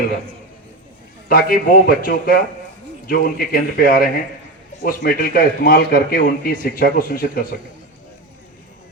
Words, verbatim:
ताकि वो बच्चों का जो उनके केंद्र पे आ रहे हैं उस मेटेरियल का इस्तेमाल करके उनकी शिक्षा को सुनिश्चित कर सकें।